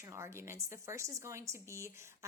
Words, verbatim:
arguments. The first is going to be